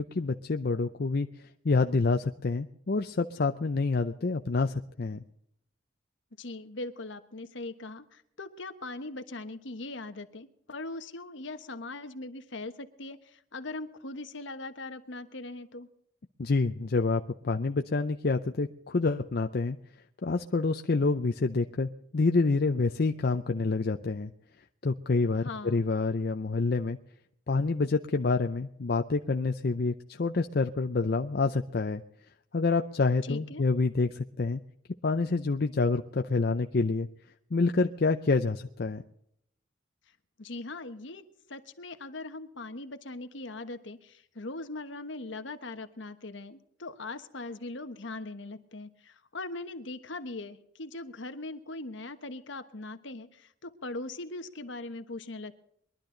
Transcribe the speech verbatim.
क्योंकि बच्चे बड़ों को भी याद दिला सकते हैं और सब साथ में नई आदतें अपना सकते हैं। जी, बिल्कुल आपने सही कहा। तो क्या पानी बचाने की ये आदतें पड़ोसियों या समाज में भी फैल सकती है, अगर हम खुद इसे लगातार अपनाते रहें तो? जी, जब आप पानी बचाने की आदतें खुद अपनाते हैं, तो आस-पड़ोस के लोग भी इसे देखकर धीरे-धीरे वैसे ही काम करने लग जाते हैं। तो कई बार हाँ, परिवार या मोहल्ले में पानी बचत के बारे में बातें करने से भी एक छोटे स्तर पर बदलाव आ सकता है। अगर आप चाहें तो ठीक है। यह भी देख सकते हैं कि पानी से जुड़ी जागरूकता फैलाने के लिए मिलकर क्या किया जा सकता है। जी हाँ, ये सच में अगर हम पानी बचाने की आदतें रोजमर्रा में लगातार अपनाते रहें, तो आसपास भी लोग ध्यान देने लगते हैं। और मैंने देखा भी है कि जब घर में कोई नया तरीका अपनाते हैं, तो पड़ोसी भी उसके बारे में पूछने लगते हैं।